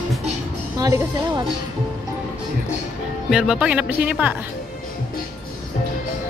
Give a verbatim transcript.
Malah dikasih lewat. Biar Bapak nginep di sini, Pak.